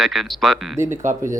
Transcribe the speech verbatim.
seconds button. దీన్ని copy